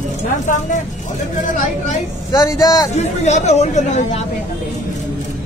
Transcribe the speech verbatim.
ma'am सामने right right sir इधर यहाँ पे होल्ड करना है यहाँ पे